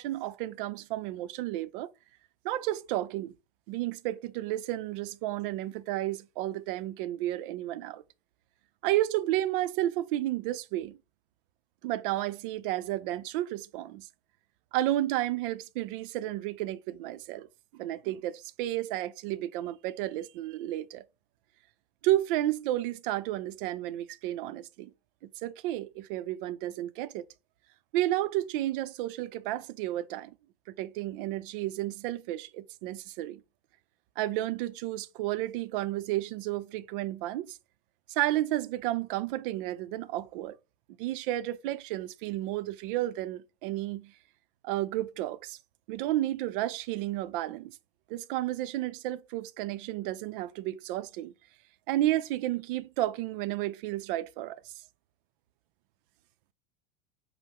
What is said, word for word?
often comes from emotional labor, not just talking. Being expected to listen, respond, and empathize all the time can wear anyone out. I used to blame myself for feeling this way, but now I see it as a natural response. Alone time helps me reset and reconnect with myself. When I take that space, I actually become a better listener later. Two friends slowly start to understand when we explain honestly. It's okay if everyone doesn't get it. We allow to change our social capacity over time. Protecting energy isn't selfish, it's necessary. I've learned to choose quality conversations over frequent ones. Silence has become comforting rather than awkward. These shared reflections feel more real than any uh, group talks. We don't need to rush healing or balance. This conversation itself proves connection doesn't have to be exhausting. And yes, we can keep talking whenever it feels right for us.